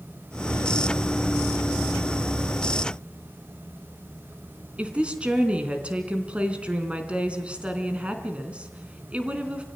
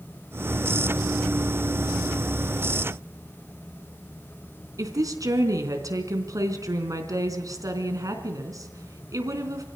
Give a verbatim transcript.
If this journey had taken place during my days of study and happiness, it would have